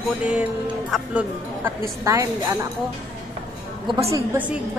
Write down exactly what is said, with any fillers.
Kunin upload at this time di anak ko gubasig-basig